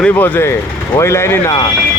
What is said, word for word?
শুনিব যে ওই লাইনে না